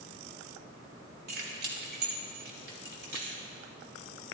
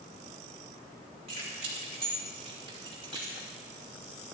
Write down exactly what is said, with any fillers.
(no speech)